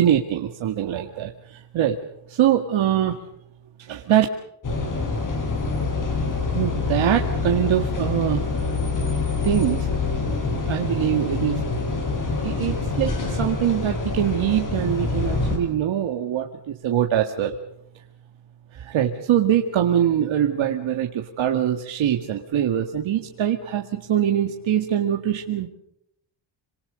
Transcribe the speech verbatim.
anything, something like that, right? So uh, that that kind of uh, things, I believe it is i- it's like something that we can eat and we can actually know what it is about as well, right? So they come in a wide variety of colors, shapes, and flavors, and each type has its own unique taste and nutrition.